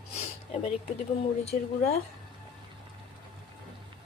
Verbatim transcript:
এবার একটু দিব মরিচের গুঁড়া,